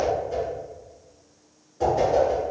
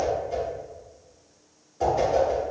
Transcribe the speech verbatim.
(no speech)